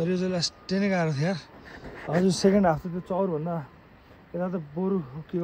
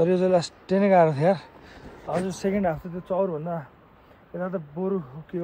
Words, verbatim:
यो चाहिँ लास्ट नै गाह्रो थियो यार। हजुर सेकेन्ड हाफ त त्यो चौरभन्दा यता त बरु के